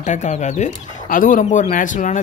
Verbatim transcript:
Attack ஆகாது. அதுவும் ரொம்ப ஒரு நேச்சுரலான